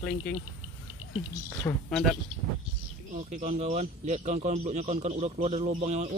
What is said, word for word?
kelingking. Mantap. Oke kawan-kawan, lihat kawan-kawan beluknya kawan-kawan udah keluar dari lubang yang